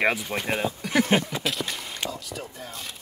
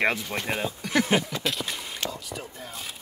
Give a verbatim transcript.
Yeah, I'll just wipe that out. Oh, it's still down.